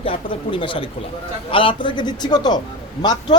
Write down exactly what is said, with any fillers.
আপনাদের পূর্ণিমা শাড়ি খোলা, আর আপনাদেরকে দিচ্ছি কত মাত্র